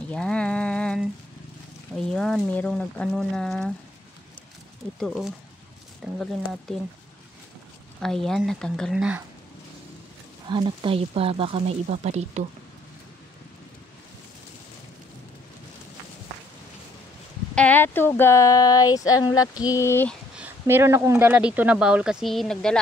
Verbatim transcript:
Ayan. Ayan, mayroong nag-ano na. Ito oh. Tanggalin natin. Ayan, natanggal na. Hanap tayo pa. Baka may iba pa dito. Eto guys, ang laki. Meron akong dala dito na bowl kasi nagdala